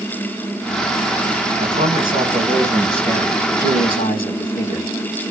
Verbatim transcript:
I found myself avoiding the step, clear as eyes at the figure.